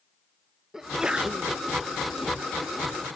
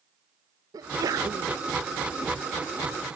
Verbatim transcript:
(no speech)